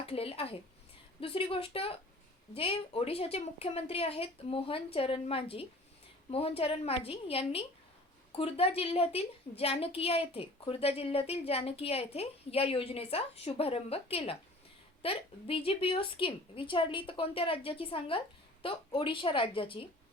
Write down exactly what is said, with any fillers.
टाकलेलं आहे. दुसरी गोष्ट, जे ओडिशाचे मुख्यमंत्री आहेत मोहन चरण मांझी मोहन चरण मांझी यांनी खुर्दा जिल्ह्यातील जानकिया येथे खुर्दा जिल्ह्यातील जानकिया येथे या योजनेचा शुभारंभ केला. तर बी जी पी ओ स्कीम विचारली तर कोणत्या राज्याची सांगाल? तो ओडिशा राज्याची.